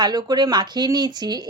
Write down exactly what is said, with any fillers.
ভালো করে মাখিয়ে নিয়েছি।